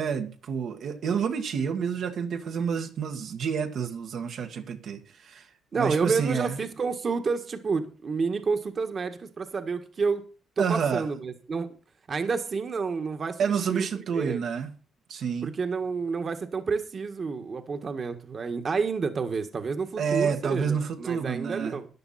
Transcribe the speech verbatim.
É, tipo, eu, eu não vou mentir, eu mesmo já tentei fazer umas, umas dietas usando o chat G P T. Não, Mas, tipo eu assim, mesmo já é. fiz consultas, tipo, mini consultas médicas pra saber o que que eu tô passando, Aham. mas não, ainda assim não, não vai É, não substituir, substitui, porque, né? Sim. porque não, não vai ser tão preciso o apontamento. Ainda, ainda talvez, talvez no futuro É, talvez no seja, mas futuro, ainda né? não.